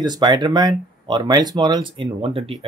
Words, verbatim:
the Spider-Man or Miles Morales in one twenty